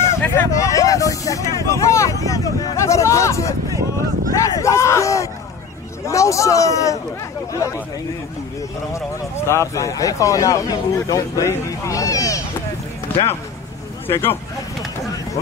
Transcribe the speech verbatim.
That's not ball. I know you got that. You better catch it. That's big. No, sir. Hold on, hold on, hold on. Stop it. They calling out people who don't play D B. Down. Say go.